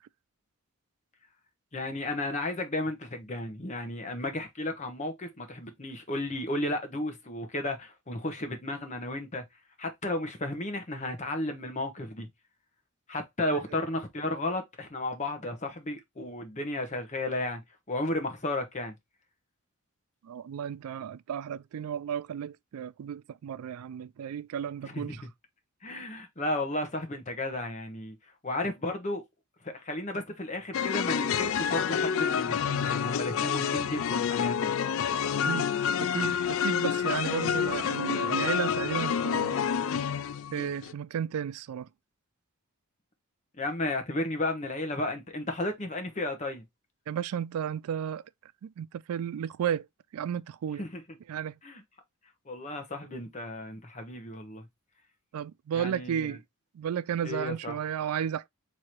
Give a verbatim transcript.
يعني انا انا عايزك دايما تشجعني، يعني اما اجي احكي لك عن موقف ما تحبطنيش، قول لي قول لي لا دوس وكده، ونخش بدماغنا انا وانت. حتى لو مش فاهمين احنا هنتعلم من المواقف دي. حتى لو اخترنا اختيار غلط احنا مع بعض يا صاحبي، والدنيا شغالة يعني، وعمري ما اخسرك يعني. آه، والله انت انت احرجتني والله وخليت خدود تحمر يا عم، انت ايه الكلام ده كله؟ لا والله يا صاحبي انت جدع يعني، وعارف برضو. ف- خلينا بس في الاخر كده ما ننكرش برضو حد من الاتنين، يعني هما الاتنين مهمين جدا في حياتنا. اكيد اكيد، بس يعني برضه ال- العيلة تقريبا في في في مكان تاني الصراحة. يا عم اعتبرني بقى من العيلة بقى، انت انت حاططني في انهي فئة طيب؟ يا باشا انت انت انت في الاخوات يا عم، انت اخويا يعني. والله يا صاحبي انت انت حبيبي والله. طب بقول لك يعني ايه، بقول لك انا ايه يا زهقان صاحبي؟ شوية وعايز